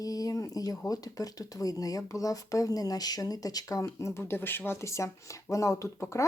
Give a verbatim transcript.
І його тепер тут видно. Я була впевнена, що ниточка буде вишиватися, вона отут по краю